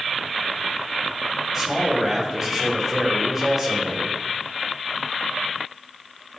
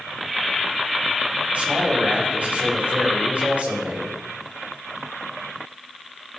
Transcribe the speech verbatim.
A smaller raft, a sort of ferry, was also moored.